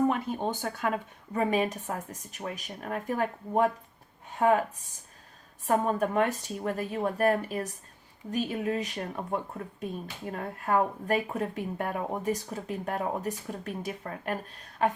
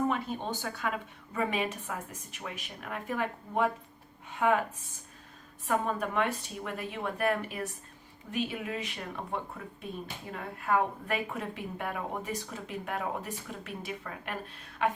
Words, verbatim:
someone, he also kind of romanticized the situation. And I feel like what hurts someone the most here, whether you or them, is the illusion of what could have been, you know, how they could have been better, or this could have been better, or this could have been different. And I